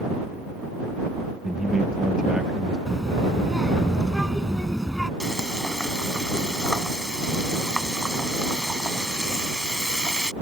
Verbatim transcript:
And he made contact with